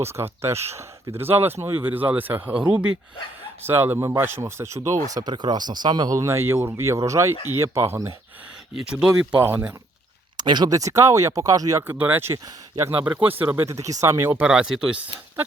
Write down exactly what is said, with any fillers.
Полоска теж підрізалась мною, вирізалися грубі. Все, але ми бачимо, все чудово, все прекрасно. Саме головне, є, є врожай і є пагони. Є чудові пагони. Якщо буде цікаво, я покажу, як, до речі, як на абрикосі робити такі самі операції. Тобто, так